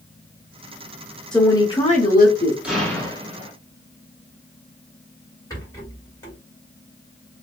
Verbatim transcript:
So when he tried to lift it,